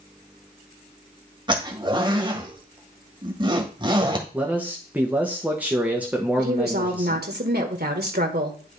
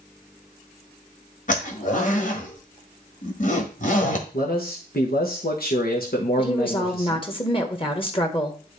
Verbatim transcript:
Let us be less luxurious but more He resolved magnificent. not to submit without a struggle.